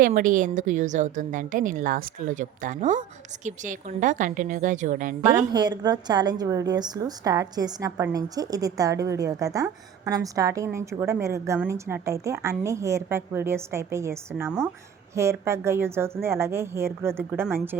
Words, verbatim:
Remedy ఎందుకు use అవుతుందంటే నేను లాస్ట్లో చెప్తాను, స్కిప్ చేయకుండా కంటిన్యూగా చూడండి. మనం హెయిర్ గ్రోత్ ఛాలెంజ్ వీడియోస్లు స్టార్ట్ చేసినప్పటి నుంచి ఇది థర్డ్ వీడియో కదా. మనం స్టార్టింగ్ నుంచి కూడా మీరు గమనించినట్టయితే అన్ని హెయిర్ ప్యాక్ వీడియోస్ టైపే చేస్తున్నాము. హెయిర్ ప్యాక్గా యూజ్ అవుతుంది, అలాగే హెయిర్ గ్రోత్కి కూడా మంచిగా